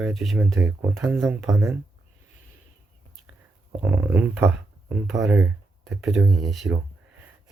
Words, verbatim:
해주시면 되겠고, 탄성파는 어, 음파, 음파를 대표적인 예시로